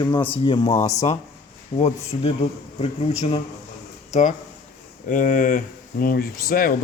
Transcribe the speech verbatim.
У нас є маса, от сюди прикручена. Так. Е, ну і все.